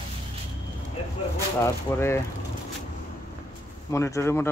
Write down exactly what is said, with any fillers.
তারপরে মনিটরে মোটামুটি